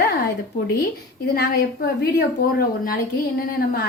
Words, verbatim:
இது பொடி இது நாங்கள் எப்போ வீடியோ போடுற ஒரு நாளைக்கு என்னென்ன நம்ம